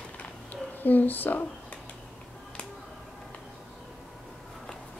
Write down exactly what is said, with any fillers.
눈썹.